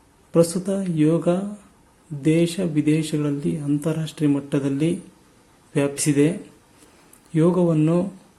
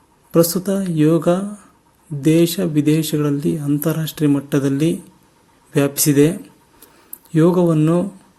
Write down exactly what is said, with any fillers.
ಪ್ರಸ್ತುತ ಯೋಗ ದೇಶ ವಿದೇಶಗಳಲ್ಲಿ ಅಂತಾರಾಷ್ಟ್ರೀಯ ಮಟ್ಟದಲ್ಲಿ ವ್ಯಾಪಿಸಿದೆ. ಯೋಗವನ್ನು